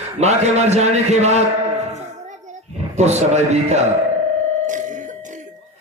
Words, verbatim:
माँ के मर जाने के बाद कुछ समय बीता।